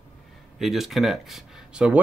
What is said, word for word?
It just connects. So what